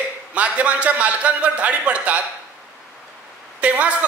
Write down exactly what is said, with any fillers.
माध्यमांच्या मालकांवर धाडी पडतात तेव्हाच